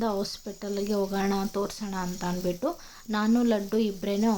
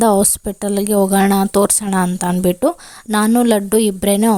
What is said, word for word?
ಹಾಸ್ಪಿಟಲ್ಗೆ ಹೋಗೋಣ ತೋರಿಸೋಣ ಅಂತ ಅಂದ್ಬಿಟ್ಟು ನಾನು ಲಡ್ಡು ಇಬ್ಬರೇ